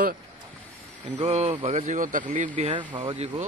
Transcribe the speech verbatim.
इनको भगत जी को तकलीफ भी है, बाबा जी को।